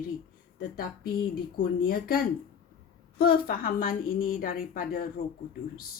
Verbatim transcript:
tetapi dikurniakan pefahaman ini daripada Roh Kudus.